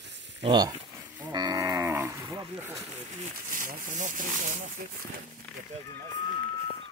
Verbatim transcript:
Ó. Vamos abrir a porta aqui. Nós temos três anos, eu pego mais.